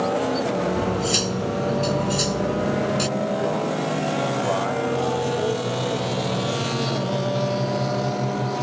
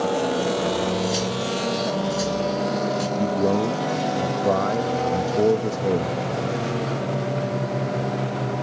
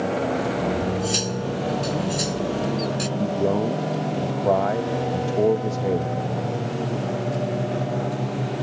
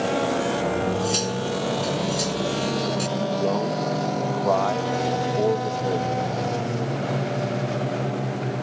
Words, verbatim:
Don't cry or despair.